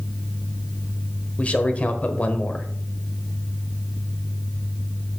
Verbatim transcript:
We shall recount but one more.